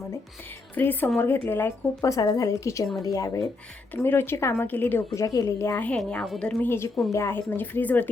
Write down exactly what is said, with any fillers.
मध्ये फ्रीज समोर घेतलेला आहे. खूप पसारा झालेला किचनमध्ये यावेळेस. तर मी रोजची कामं केली, देवपूजा केलेली आहे आणि अगोदर मी हे जी कुंड्या आहेत म्हणजे फ्रीजवरती